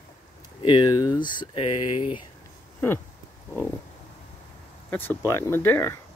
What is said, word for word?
is a, huh, oh, that's a Black Madeira.